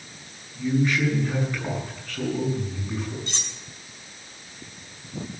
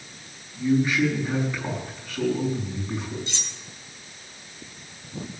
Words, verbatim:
You shouldn't have talked so openly before.